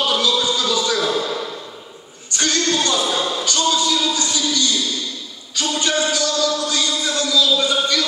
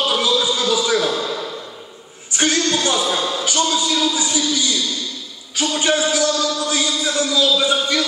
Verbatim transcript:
Тернопільської обласної ради. Скажіть, будь ласка, що ми всі люди сліпі? Що Почаївській лаврі подається вино без активу?